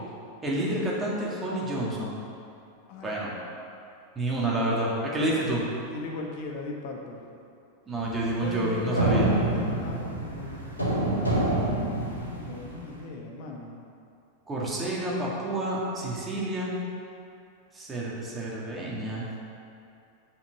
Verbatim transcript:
El líder cantante Honey Johnson. Bueno, ni una, la verdad. ¿A qué le dices tú? Dile cualquiera, de impacto. No, yo digo Bon Jovi, no sabía. Córcega, Papúa, Sicilia, Cer Cerdeña.